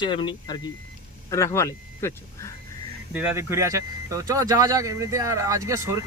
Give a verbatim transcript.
এমনি আর কি রাখবালে বুঝছো দিদা দিক ঘুরে আছে তো চ যাওয়া যাক এমনিতে আর আজকে শরীর